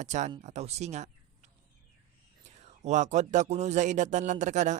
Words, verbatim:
macan atau singa. Wa qad takunu zaidatan, lan terkadang